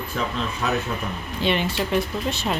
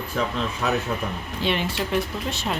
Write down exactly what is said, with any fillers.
আপনার সাড়ে সাত আনা। ইয়ারিংসটার প্রাইস পড়বে সাড়ে